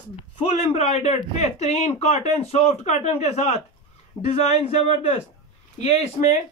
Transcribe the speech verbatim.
Full embroidered बेहतरीन cotton, soft cotton के साथ डिजाइन जबरदस्त। ये इसमें